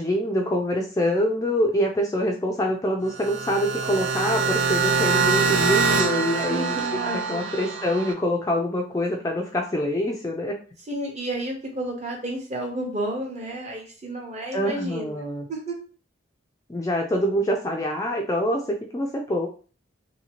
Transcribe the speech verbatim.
Vindo, conversando, e a pessoa responsável pela música não sabe o que colocar, porque não tem ninguém pedindo, e aí fica naquela pressão de colocar alguma coisa pra não ficar silêncio, né. Sim, e aí o que colocar tem que ser algo bom, né, aí se não é, imagina. Aham. Já todo mundo já sabe: "Ai, nossa, que que você pôs?".